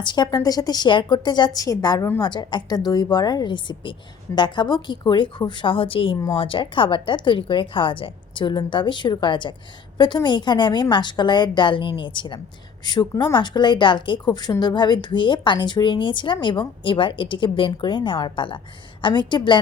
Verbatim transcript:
আজকে আপনাদের সাথে শেয়ার করতে যাচ্ছি দারুণ মজার একটা দই বড়ার রেসিপি। দেখাবো কি করে খুব সহজে এই মজার খাবারটা তৈরি করে খাওয়া যায়। চলুন তবে শুরু করা যাক। প্রথমে এখানে আমি মাসকলাইয়ের ডাল নিয়ে নিয়েছিলাম। শুকনো মাসকলাই ডালকে খুব সুন্দরভাবে ধুয়ে পানি ঝরিয়ে নিয়েছিলাম এবং এবার এটিকে ব্লেন্ড করে নেওয়ার পালা। আমি একটি ব্লেন্ড